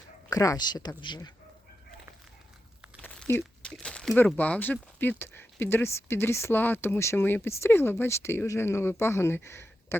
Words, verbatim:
краще так вже. І верба вже під, підріс, підрісла, тому що ми її підстригли, бачите, і вже нові пагони так